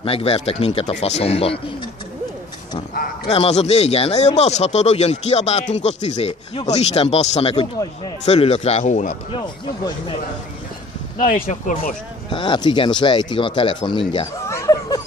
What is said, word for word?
Megvertek minket a faszomba. Nem, az ott igen, basszhatod, ugyanis kiabáltunk, azt izé. Az Isten bassza meg, hogy fölülök rá hónap. Jó, nyugodj meg. Na és akkor most? Hát igen, azt leejtik a telefon mindjárt.